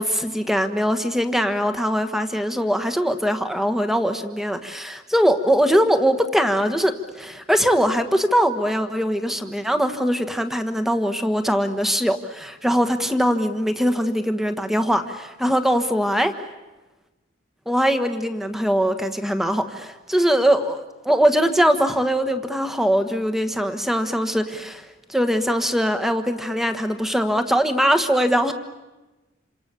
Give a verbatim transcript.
刺激感，没有新鲜感，然后他会发现是我还是我最好，然后回到我身边来。就我我我觉得我我不敢啊，就是，而且我还不知道我要用一个什么样的方式去摊牌。那难道我说我找了你的室友，然后他听到你每天在房间里跟别人打电话，然后他告诉我，哎，我还以为你跟你男朋友感情还蛮好，就是呃我我觉得这样子好像有点不太好，就有点像像像是，就有点像是，哎，我跟你谈恋爱谈的不顺，我要找你妈说一下。